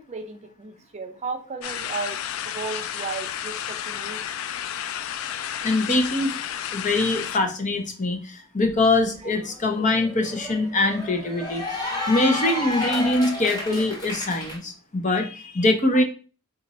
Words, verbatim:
plating techniques here, how colors are evolved while respecting nuance. And baking very fascinates me because it's combined precision and creativity. Measuring ingredients carefully is science, but decorating